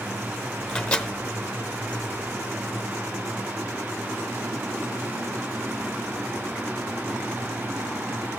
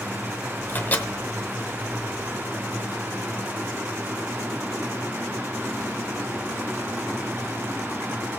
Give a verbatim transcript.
(no speech)